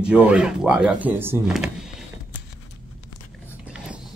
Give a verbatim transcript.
Enjoy. Wow, y'all can't see me.